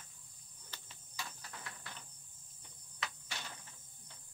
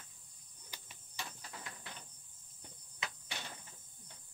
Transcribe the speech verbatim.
(no speech)